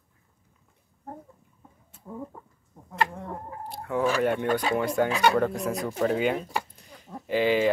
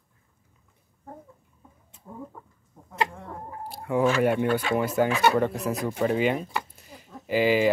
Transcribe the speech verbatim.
Hola amigos, ¿cómo están? Espero que estén súper bien. Eh,